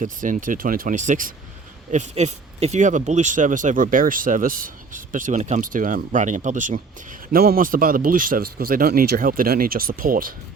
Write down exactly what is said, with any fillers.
it's into twenty twenty-six. If if if you have a bullish service over a bearish service, especially when it comes to um, writing and publishing, no one wants to buy the bullish service because they don't need your help, they don't need your support.